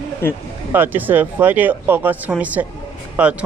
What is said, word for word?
呃，就是 Friday, August twenty-second, uh,